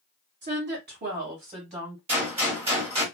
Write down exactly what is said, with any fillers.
Send at twelve, said Don